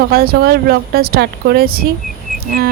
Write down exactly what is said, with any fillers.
সকাল সকাল ব্লগটা স্টার্ট করেছি।